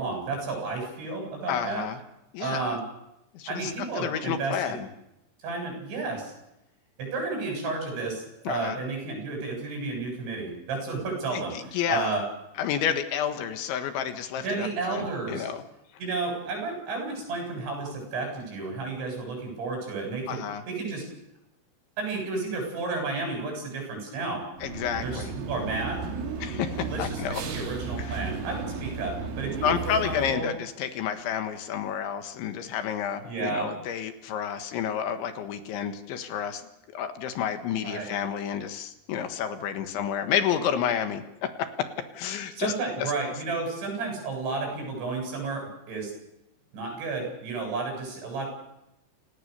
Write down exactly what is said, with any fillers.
long. That's how I feel about Uh-huh. that. Yeah. Um, It I should have mean, stuck people to the have original invested plan. time and yes. If they're gonna be in charge of this, uh, Uh-huh. and they can't do it, it's gonna be a new committee. That's what I would tell Y them. y yeah. Uh I mean, they're the elders, so everybody just left it They're up the to them, you elders. know? You know, I would I would explain to them how this affected you and how you guys were looking forward to it, and they could Uh-huh. they could just I mean, it was either Florida or Miami, what's the difference now? There's Exactly. people are mad. Let's I just know. stick to the original plan. I would speak up, but if So you I'm feel probably gonna end up comfortable just taking my family somewhere else and just having a, you know, a Yeah. day for us, you know, uh, like a weekend just for us, uh, just my immediate Right. family and just, you know, celebrating somewhere. Maybe we'll go to Miami. Just Sometimes just right, you us. know, sometimes a lot of people going somewhere is not good. You know, a lot of just a lot